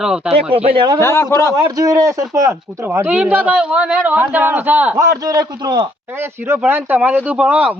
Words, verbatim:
એક મોબાઈલ લેવા ના કૂતરો વાડ જોઈ રે સરપંચ કૂતરો વાડ જોઈ રે તો ઓ મેડ ઓમ જવાનો છે વાડ જોઈ રે કૂતરો એ શીરો ભણાય તમારે તું ભણો